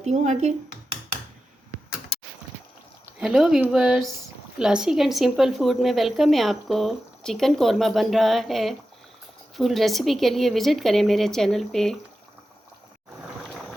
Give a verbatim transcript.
हूँ आगे। Hello viewers, classic and simple food में वेलकम है आपको। चिकन कौरमा बन रहा है। फुल रेसिपी के लिए विज़िट करें मेरे चैनल पे।